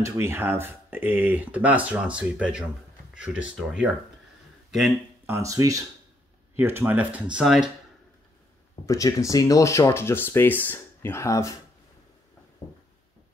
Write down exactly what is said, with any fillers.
We have a the master ensuite bedroom through this door here. Again, ensuite here to my left hand side, but you can see no shortage of space. You have